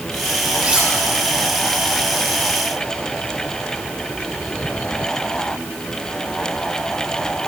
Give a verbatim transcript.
(no speech)